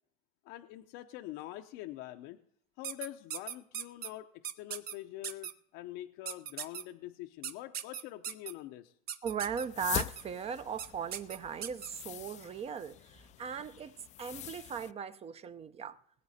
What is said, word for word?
And in such a noisy environment, how does one tune out external pressure and make a grounded decision? What, what's your opinion on this? Well, that fear of falling behind is so real and it's amplified by social media.